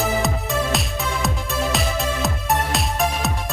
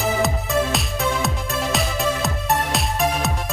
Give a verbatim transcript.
(no speech)